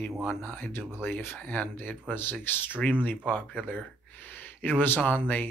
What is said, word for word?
one, I do believe, and it was extremely popular. It was on the